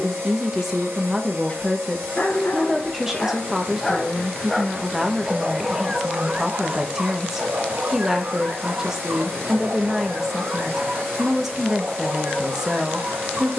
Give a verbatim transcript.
It is easy to see the mother wolf perfect. Although Patricia is her father's guardian, he cannot allow her to marry a handsome young pauper like Terence. He laughed very consciously, and though denying the sentiment, Emma was convinced that it was so.